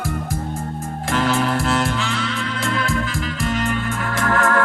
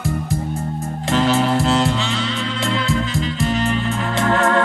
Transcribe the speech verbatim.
(no speech)